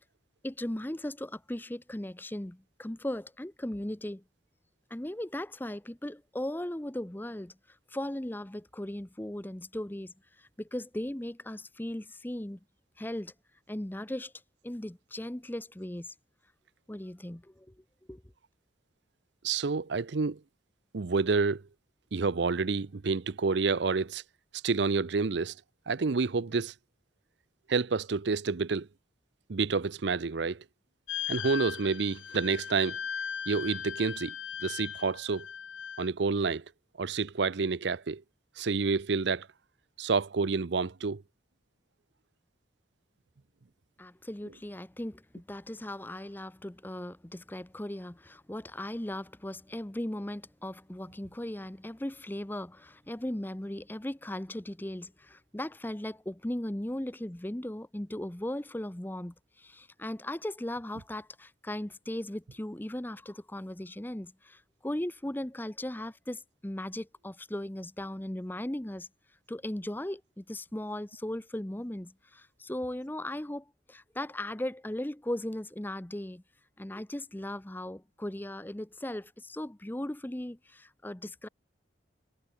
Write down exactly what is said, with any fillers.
It reminds us to appreciate connection, comfort, and community. And maybe that's why people all over the world fall in love with Korean food and stories because they make us feel seen, held, and nourished in the gentlest ways. What do you think? So I think whether you have already been to Korea or it's still on your dream list, I think we hope this help us to taste a bit, bit of its magic, right? And who knows, maybe the next time you eat the kimchi, the sip hot soup on a cold night, or sit quietly in a cafe, so you will feel that soft Korean warmth too. Absolutely. I think that is how I love to uh, describe Korea. What I loved was every moment of walking Korea and every flavor, every memory, every culture details. That felt like opening a new little window into a world full of warmth. And I just love how that kind stays with you even after the conversation ends. Korean food and culture have this magic of slowing us down and reminding us to enjoy the small, soulful moments. So, you know, I hope that added a little coziness in our day. And I just love how Korea in itself is so beautifully uh, described